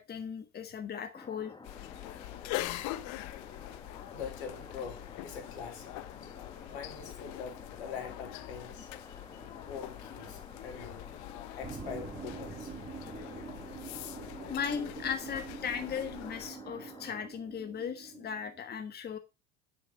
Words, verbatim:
thing is a black hole. The Jethro is a classic. Mine is full of random spins, old keys, and expired coupons. Mine as a tangled mess of charging cables that I'm sure